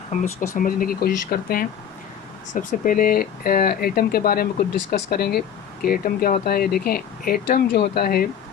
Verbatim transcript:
हम उसको समझने की कोशिश करते हैं। सबसे पहले एटम के बारे में कुछ डिस्कस करेंगे कि एटम क्या होता है। देखें, एटम जो होता है